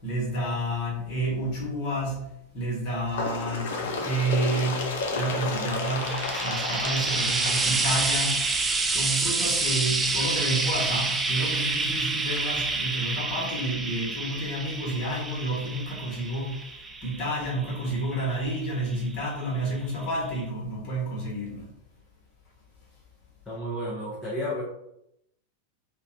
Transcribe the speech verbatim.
les dan eh, uchuvas, les dan eh, lo que se llama las papas de pitaya, son frutas que solo se ven por acá. Yo creo que es difícil verlas en otra parte y de hecho uno tiene amigos y algo, yo aquí nunca consigo pitaya, nunca consigo granadilla, necesitándola, me hace mucha falta y no, no pueden conseguirla. Está muy bueno, me gustaría